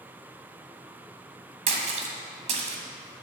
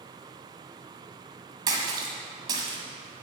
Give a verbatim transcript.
(no speech)